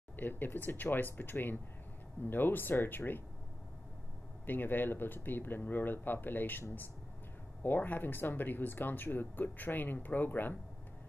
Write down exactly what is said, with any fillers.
if, if it's a choice between no surgery being available to people in rural populations, or having somebody who's gone through a good training program